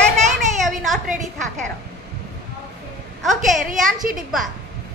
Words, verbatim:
नहीं नहीं अभी नॉट रेडी था ठहरो ओके रियांशी डिब्बा